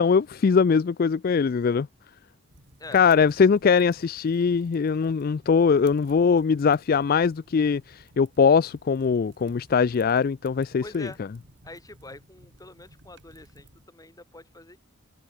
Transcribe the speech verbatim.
Então eu fiz a mesma coisa com eles, entendeu? É. Cara, vocês não querem assistir, eu não, não tô, eu não vou me desafiar mais do que eu posso como, como estagiário, então vai ser pois isso é. aí, cara. Aí, tipo, aí com, pelo menos com um adolescente, tu também ainda pode fazer